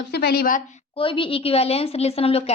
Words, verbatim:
सबसे पहली बात, कोई भी इक्विवेलेंस रिलेशन हम लोग